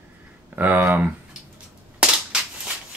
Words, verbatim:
Um,